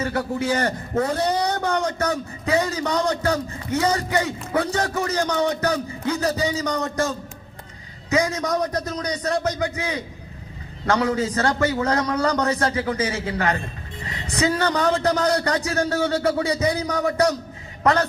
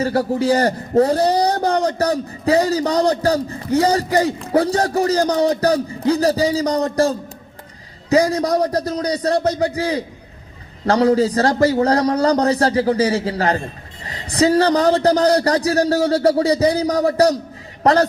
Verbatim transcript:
இருக்கக்கூடிய ஒரே மாவட்டம் தேனி மாவட்டம். இயற்கை கொஞ்சக்கூடிய மாவட்டம் இந்த தேனி மாவட்டம். தேனி மாவட்டத்தினுடைய சிறப்பை பற்றி நம்மளுடைய சிறப்பை உலகமெல்லாம் பறைசாற்றிக் கொண்டே இருக்கின்றார்கள். சின்ன மாவட்டமாக காட்சி தந்து கொண்டிருக்கக்கூடிய தேனி மாவட்டம் பல